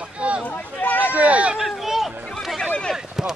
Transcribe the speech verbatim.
Oh.